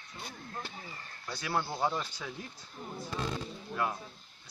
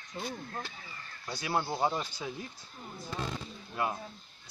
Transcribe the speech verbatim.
Weiß jemand, wo Radolf Zell liegt? Ja.